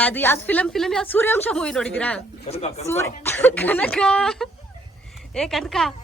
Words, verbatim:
ಅದು ಯಾವ್ದು film film ಯಾವ್ದು ಸೂರ್ಯವಂಶ ಮೂವಿ ನೋಡಿದೀರಾ? ಸೂರ್ಯ ಕನಕ ಏ ಕನಕ